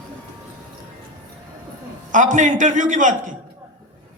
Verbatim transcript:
आपने इंटरव्यू की बात की,